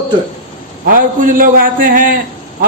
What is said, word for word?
और कुछ लोग आते हैं